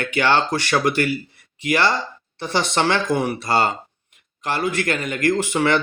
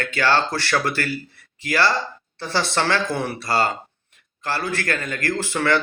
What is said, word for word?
क्या कुछ शब्द किया तथा समय कौन था। कालू जी कहने लगी, उस समय